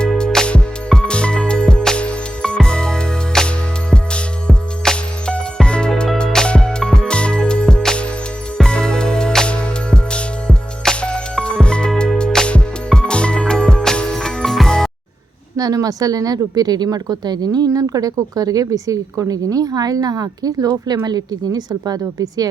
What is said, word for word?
ನಾನು ಮಸಾಲೆನ ರುಬ್ಬಿ ರೆಡಿ ಮಾಡ್ಕೊತಾ ಇದ್ದೀನಿ. ಇನ್ನೊಂದು ಕಡೆ ಕುಕ್ಕರ್ಗೆ ಬಿಸಿ ಇಟ್ಕೊಂಡಿದ್ದೀನಿ. ಆಯಿಲ್ನ ಹಾಕಿ ಲೋ ಫ್ಲೇಮಲ್ಲಿ ಇಟ್ಟಿದ್ದೀನಿ. ಸ್ವಲ್ಪ ಅದು ಬಿಸಿ